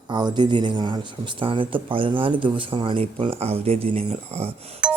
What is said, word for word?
അവധി ദിനങ്ങളാണ്. സംസ്ഥാനത്ത് പതിനാല് ദിവസമാണ് ഇപ്പോൾ അവധി ദിനങ്ങൾ.